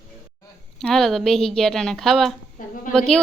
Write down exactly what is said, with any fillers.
હાલો તો બેસી ગયા ટાણે ખાવા.